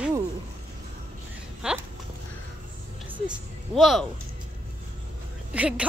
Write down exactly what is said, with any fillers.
Ooh. Huh? What is this? Whoa.